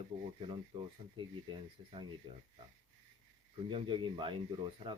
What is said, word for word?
보고 결혼도 선택이 된 세상이 되었다. 긍정적인 마인드로 살아가